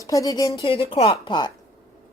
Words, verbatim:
Put it into the crock pot.